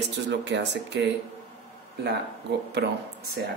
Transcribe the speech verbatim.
Esto es lo que hace que la GoPro sea